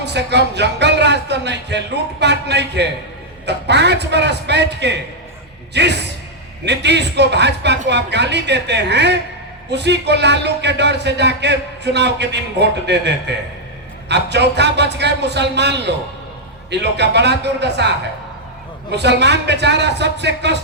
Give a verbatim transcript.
कम से कम जंगल राज तो नहीं थे, लूटपाट नहीं थे, तो पांच बरस बैठ के जिस नीतीश को भाजपा को आप गाली देते हैं उसी को लालू के डर से जाके चुनाव के दिन वोट दे देते हैं। अब चौथा बच गए मुसलमान लोग, इन लोग का बड़ा दुर्दशा है। मुसलमान बेचारा सबसे कष्ट